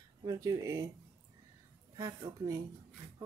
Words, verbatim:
I'm going to do a pack opening.